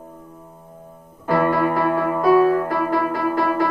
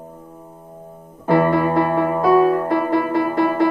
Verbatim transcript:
(no speech)